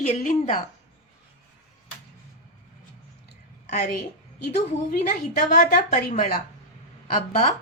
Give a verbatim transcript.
ಎಲ್ಲಿಂದ? ಅರೆ, ಇದು ಹೂವಿನ ಹಿತವಾದ ಪರಿಮಳ. ಅಬ್ಬಾ,